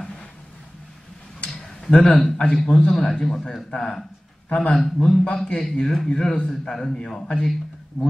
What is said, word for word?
너는 아직 본성을 알지 못하였다. 다만 문 밖에 이르렀을 따름이요 아직 문